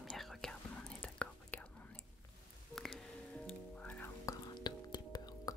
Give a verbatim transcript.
Mais regarde mon nez, d'accord, regarde mon nez. Voilà, encore un tout petit peu encore.